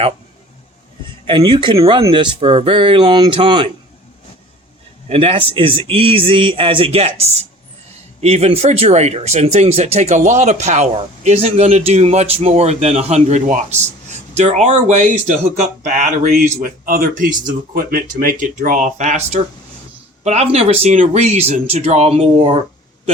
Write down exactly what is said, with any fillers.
out. And you can run this for a very long time. And that's as easy as it gets. Even refrigerators and things that take a lot of power isn't going to do much more than one hundred watts. There are ways to hook up batteries with other pieces of equipment to make it draw faster, but I've never seen a reason to draw more